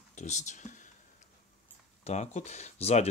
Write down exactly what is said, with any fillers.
Тобто, так от. Ззаді